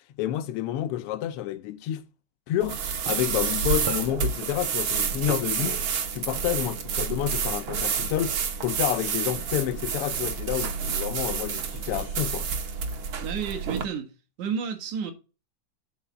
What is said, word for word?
Et moi, c'est des moments que je rattache avec des kiffs purs, avec bah, mon pote, mon oncle, et cetera. Tu vois, c'est des souvenirs de vie. Tu partages, moi, je trouve ça dommage de faire un concert tout seul. Faut le faire avec des gens que t'aimes, et cetera. Tu vois, c'est là où vraiment, moi, j'ai kiffé à fond, quoi. Ah oui, oui, tu m'étonnes. Ouais, moi, de toute façon,